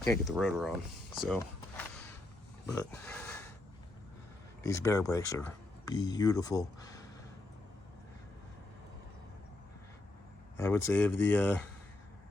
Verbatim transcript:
can't get the rotor on. So, but these Bear brakes are beautiful. I would say of the uh,